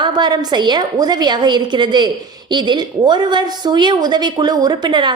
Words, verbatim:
வியாபாரம் செய்ய உதவியாக இருக்கிறது. இதில் ஒருவர் சுய உதவிக்குழு உறுப்பினராக